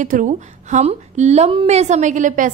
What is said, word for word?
through हम लंबे समय के लिए पैसे